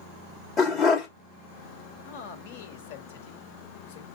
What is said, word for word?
Ah, mi sensitive.